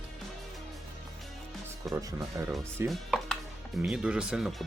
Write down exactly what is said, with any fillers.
скорочено ар ел сі. І мені дуже сильно подобається